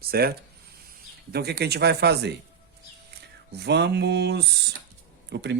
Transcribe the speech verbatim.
certo? Então, o que, que a gente vai fazer? Vamos... O primeiro